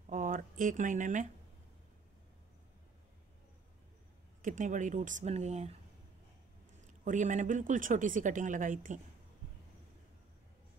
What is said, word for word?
और एक महीने में कितनी बड़ी रूट्स बन गई हैं। और ये मैंने बिल्कुल छोटी सी कटिंग लगाई थी।